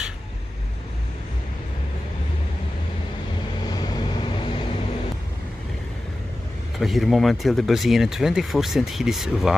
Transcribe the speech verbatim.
Ik lig hier momenteel de bus eenentwintig voor Sint-Gilles-Waal.